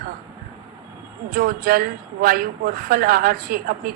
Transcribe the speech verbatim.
जो जल, वायु और फल आहार से अपनी